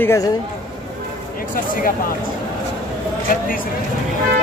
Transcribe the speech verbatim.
ঠিক আছে একশো আশি का पाँच छत्तीस रुपये।